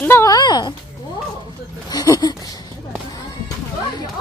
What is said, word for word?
đâu á.